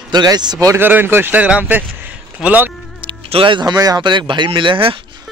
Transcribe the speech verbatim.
तो guys support करो इनको इंस्टाग्राम पे व्लॉग। तो गाइस हमें यहाँ पर एक भाई मिले हैं